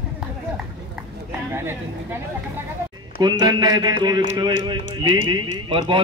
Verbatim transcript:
कुंदन ने भी दो विकेट ली और बहुत